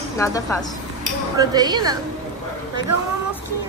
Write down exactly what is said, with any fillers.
Nada fácil. Proteína? Pega uma mosquinha.